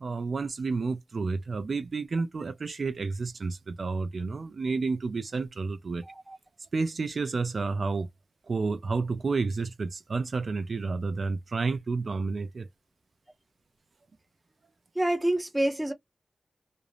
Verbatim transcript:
Uh, once we move through it, uh, we begin to appreciate existence without, you know, needing to be central to it. Space teaches us uh, how co- how to coexist with uncertainty rather than trying to dominate it. Yeah, I think space is